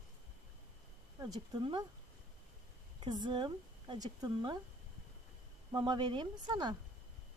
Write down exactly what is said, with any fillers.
Acıktın mı? Kızım, acıktın mı? Mama vereyim mi sana?